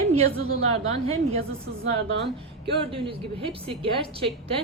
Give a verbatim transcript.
Hem yazılılardan hem yazısızlardan gördüğünüz gibi hepsi gerçekten